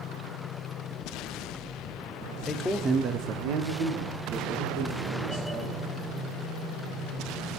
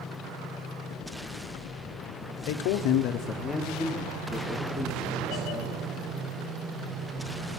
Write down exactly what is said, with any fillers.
Hay que andar farreando.